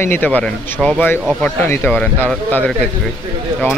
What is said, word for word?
নিতে পারেন, সবাই অফারটা নিতে পারেন তাদের ক্ষেত্রে।